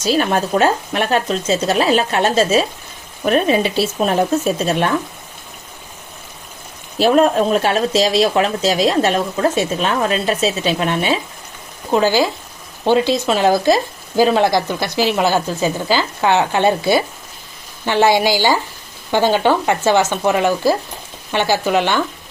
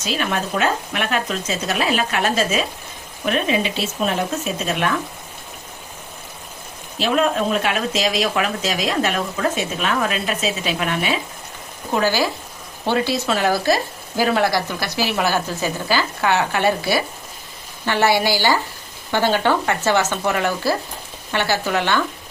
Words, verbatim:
நம்ம அது கூட மிளகாத்தூள் சேர்த்துக்கலாம். எல்லாம் கலந்தது ஒரு ரெண்டு டீஸ்பூன் அளவுக்கு சேர்த்துக்கலாம். எவ்வளோ உங்களுக்கு அளவு தேவையோ குழம்பு தேவையோ அந்த அளவுக்கு கூட சேர்த்துக்கலாம். ஒரு ரெண்டரை சேர்த்துட்டேன் இப்போ நான். கூடவே ஒரு டீஸ்பூன் அளவுக்கு வெறும் மிளகாத்தூள் காஷ்மீரி மிளகாத்தூள் சேர்த்துருக்கேன் க கலருக்கு. நல்லா எண்ணெயில் வதங்கட்டும், பச்சை வாசம் போகிற அளவுக்கு மிளகாத்தூளெல்லாம்